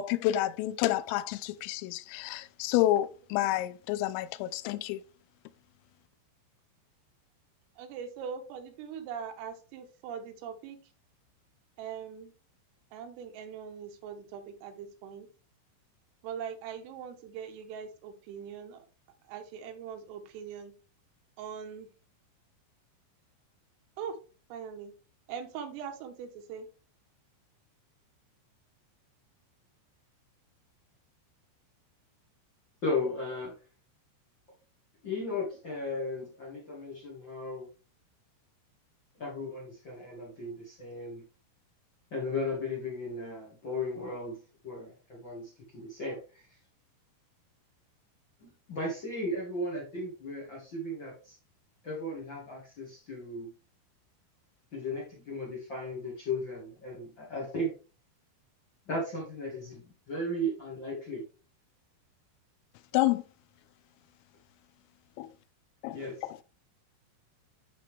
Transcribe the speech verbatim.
people that have been torn apart into pieces. So my those are my thoughts. Thank you. Okay, so for the people that are still for the topic, um, I don't think anyone is for the topic at this point. But like, I do want to get you guys' opinion, actually everyone's opinion on. Oh, finally. Um, Tom, do you have something to say? So, uh, Enoch and Anita mentioned how everyone is going to end up being the same, and we're going to be living in a boring world where everyone is looking the same. By saying everyone, I think we're assuming that everyone will have access to genetically modifying their children, and I think that's something that is very unlikely. Dumb. Yes.